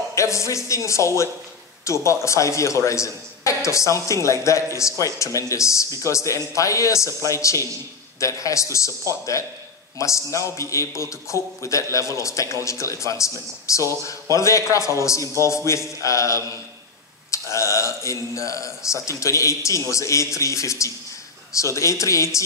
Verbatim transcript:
everything forward to about a five-year horizon. The impact of something like that is quite tremendous because the entire supply chain that has to support that must now be able to cope with that level of technological advancement. So one of the aircraft I was involved with um, uh, in uh, starting twenty eighteen was the A three fifty. So the A three eighty